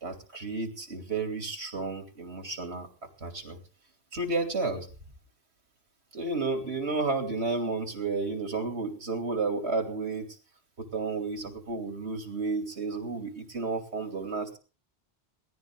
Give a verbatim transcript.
that creates a very strong emotional attachment to their child. So you know, you know how the nine months were. You know, some people, some people that will add weight, put on weight. Some people will lose weight. Say some people will be eating all forms of nasty.